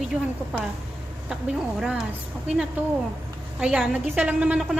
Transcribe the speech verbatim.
Videohan ko pa. Takbo yung oras. Okay na to. Ayan, nag-isa lang naman ako